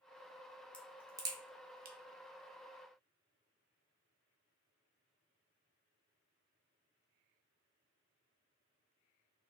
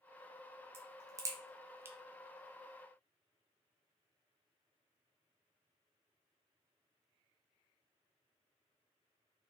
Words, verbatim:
(no speech)